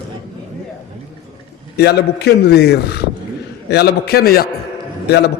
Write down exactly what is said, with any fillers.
yàlla bu kenn réer yàlla bu kenn yàqu yàlla bu